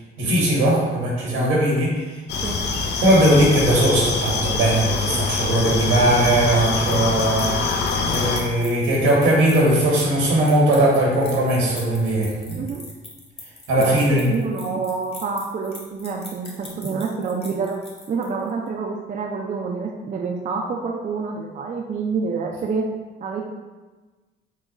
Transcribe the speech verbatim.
di fisico, come ci siamo capiti, però devo dire che da solo sto tanto bene, faccio quello che mi pare, eh, che, che ho capito che forse non sono molto adatto al compromesso, quindi mm-hmm. alla fine... Uno fa quello che si sente, nel senso che non è che l'ho obbligato, noi abbiamo sempre queste regole che uno deve, deve stare con qualcuno, deve fare i figli, deve essere...